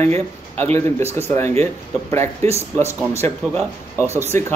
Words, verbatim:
अगले दिन डिस्कस कराएंगे। तो प्रैक्टिस प्लस कॉन्सेप्ट होगा और सबसे